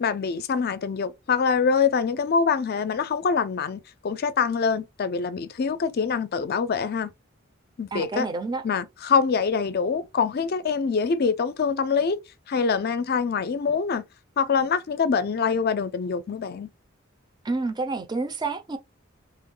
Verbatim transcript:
Mà bị xâm hại tình dục hoặc là rơi vào những cái mối quan hệ mà nó hông có lành mạnh cũng sẽ tăng lên, tại vì là bị thiếu cái kỹ năng tự bảo vệ ha. À, Việc cái á này đúng đó. mà không dạy đầy đủ còn khiến các em dễ bị tổn thương tâm lý hay là mang thai ngoài ý muốn nè, hoặc là mắc những cái bệnh lây qua đường tình dục nữa bạn. Ừm, cái này chính xác nha.